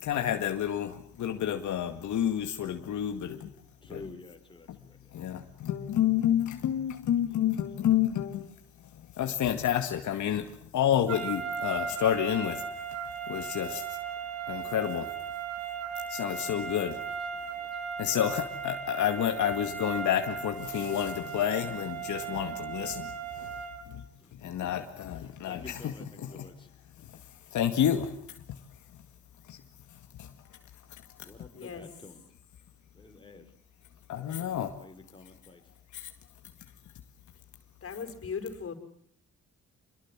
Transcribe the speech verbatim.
kind of had that little little bit of a blues sort of groove, but, but oh, yeah, so that's right. Yeah. That was fantastic. I mean, all of what you uh, started in with was just incredible. It sounded so good. And so I, I went. I was going back and forth between wanting to play and just wanting to listen, and not uh, not. Thank you. Yes. I don't know. That was beautiful.